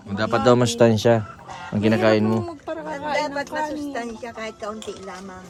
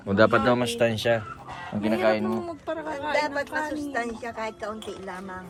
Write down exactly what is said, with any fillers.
O dapat daw masustansya ang kinakain mo. Dapat masustansya kahit kaunti lamang.